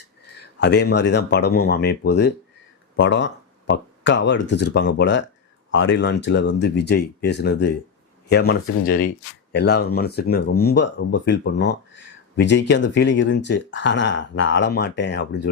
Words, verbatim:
அதே மாதிரி தான் படமும் அமைப்போது. படம் பக்காவாக எடுத்து வச்சுருப்பாங்க போல். ஆடியோ லான்ச்சில் வந்து விஜய் பேசினது என் மனசுக்கும் சரி எல்லா மனசுக்குமே ரொம்ப ரொம்ப ஃபீல் பண்ணோம். விஜய்க்கு அந்த ஃபீலிங் இருந்துச்சு, ஆனால் நான் அழமாட்டேன் அப்படின்னு சொல்லி